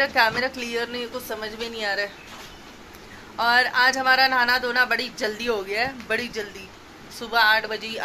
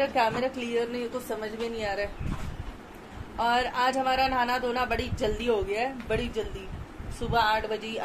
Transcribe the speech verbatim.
Camera clear नहीं, कुछ समझ में नहीं आ रहा है। और आज हमारा नहाना धोना बड़ी जल्दी हो गया है, बड़ी जल्दी। सुबह आठ बजे